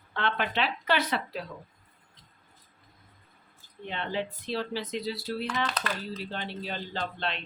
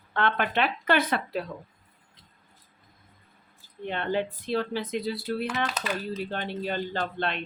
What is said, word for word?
आप अट्रैक्ट कर सकते हो. Yeah, let's see what messages do we have for you regarding your love life.